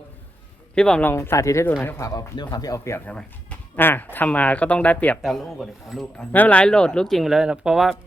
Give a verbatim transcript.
พี่บอมลองสาธิตให้ดูหน่อยด้วยความเอาด้วยความที่เอาเปรียบใช่ไหมอ่ะทำมาก็ต้องได้เปรียบแต่ลูกก่อนดิลูกไม่เป็นไรโหลดลูกจริงเลยเพราะว่า